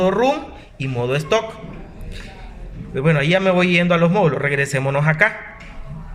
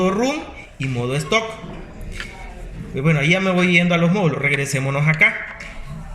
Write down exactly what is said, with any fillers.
room y modo stock. Pues bueno, ahí ya me voy yendo a los módulos. Regresémonos acá.